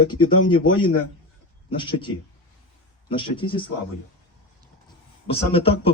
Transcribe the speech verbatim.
Як і давні воїни на щиті, на щиті зі славою. Бо саме так